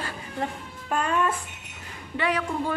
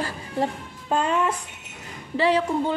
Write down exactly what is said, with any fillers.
lepas. Udah ya kumpul.